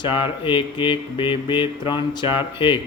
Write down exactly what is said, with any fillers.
ચાર એક એક બે બે ત્રણ ચાર એક